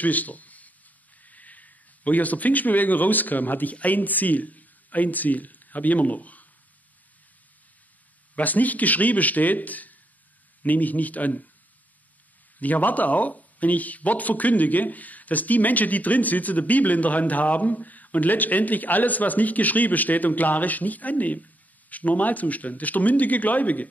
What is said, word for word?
Geschwister, wo ich aus der Pfingstbewegung rauskam, hatte ich ein Ziel. Ein Ziel. Habe ich immer noch. Was nicht geschrieben steht, nehme ich nicht an. Und ich erwarte auch, wenn ich Wort verkündige, dass die Menschen, die drin sitzen, die Bibel in der Hand haben und letztendlich alles, was nicht geschrieben steht und klar ist, nicht annehmen. Das ist der Normalzustand. Das ist der mündige Gläubige.